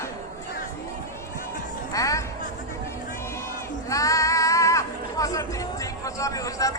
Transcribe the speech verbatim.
Hah? Lah, masa dinding, masa Ustaz